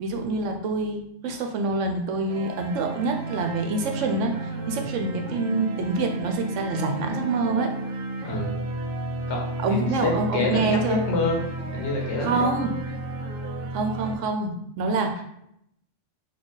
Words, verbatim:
Ví dụ như là tôi Christopher Nolan thì tôi ấn tượng nhất là về Inception đấy. Inception cái phim tiếng Việt nó dịch ra là Giải mã giấc mơ ấy. Ừ. Cậu, ông nào ông, ông nghe chưa? Mơ. Như là không. Không không không, nó là